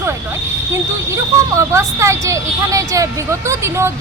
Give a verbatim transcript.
লয়। কিন্তু এরকম অবস্থায় যে এখানে যে বিগত দিনও